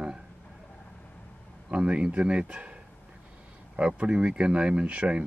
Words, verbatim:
on the internet. Hopefully we can name and shame.